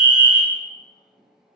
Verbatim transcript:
(no speech)